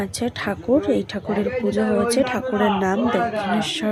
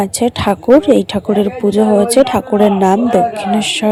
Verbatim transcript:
আছে ঠাকুর, এই ঠাকুরের পুজো হয়েছে, ঠাকুরের নাম দক্ষিণেশ্বর।